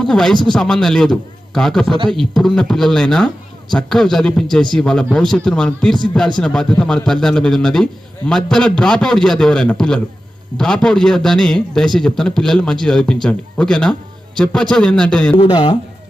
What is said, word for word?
వయసుకు సంబంధం లేదు. కాకపోతే ఇప్పుడున్న పిల్లలైనా చక్కగా చదివించేసి వాళ్ళ భవిష్యత్తును మనం తీర్చిదిద్దాల్సిన బాధ్యత మన తల్లిదండ్రుల మీద ఉన్నది. మధ్యలో డ్రాప్ అవుట్ చేయద్దు, ఎవరైనా పిల్లలు డ్రాప్ అవుట్ చేయొద్దని దయచేసి చెప్తాను. పిల్లలు మంచి చదివించండి, ఓకేనా? చెప్పొచ్చేది ఏంటంటే నేను కూడా